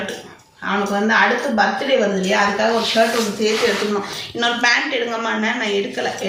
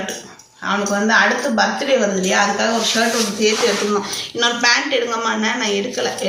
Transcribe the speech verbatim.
அவனுக்கு வந்து அடுத்து பர்த்டே வருது இல்லையா, அதுக்காக ஒரு ஷர்ட் ஒன்று சேர்த்து எடுத்துக்கணும். இன்னொரு பேண்ட் எடுங்கம்மாண்ணே, நான் எடுக்கலை.